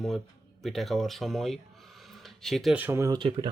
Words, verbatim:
পিঠা খাওয়ার সময়, শীতের সময় হচ্ছে পিঠা